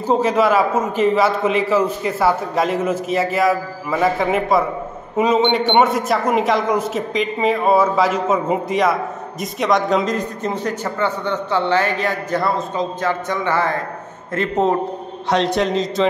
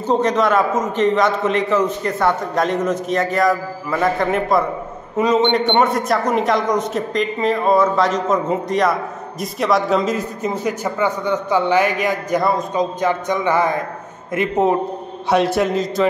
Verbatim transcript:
के द्वारा पूर्व के विवाद को लेकर उसके साथ गाली गलौज किया गया। मना करने पर उन लोगों ने कमर से चाकू निकालकर उसके पेट में और बाजू पर घोंप दिया, जिसके बाद गंभीर स्थिति में उसे छपरा सदर अस्पताल लाया गया, जहां उसका उपचार चल रहा है। रिपोर्ट हलचल न्यूज़।